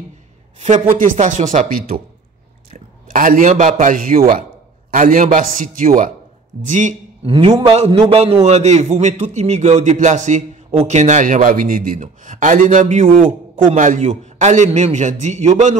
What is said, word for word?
fait protestation ça pito. Allez en bas page yo, allez en bas site yo, dit nous nous ba nous rendez-vous mais tout immigrant déplacé, aucun agent va venir de nous. Allez dans bureau Comalio, allez même gens dit yo ba nous